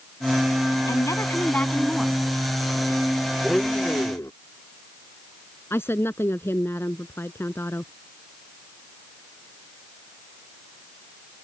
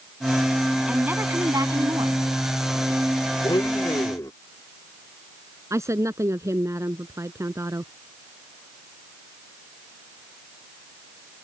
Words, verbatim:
and never coming back anymore. I said nothing of him, madam, replied Count Otto.